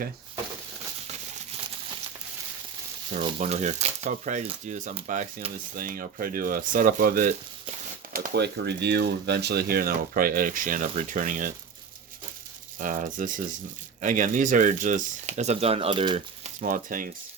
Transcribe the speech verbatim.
Okay. Little bundle here. So I'll probably just do this unboxing of this thing. I'll probably do a setup of it, a quick review eventually here, and then we'll probably actually end up returning it. Uh, this is, again, these are just, as I've done other small tanks,